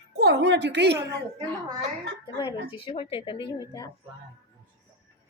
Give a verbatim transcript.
过了我就给。怎么了？只喜欢在这里回家。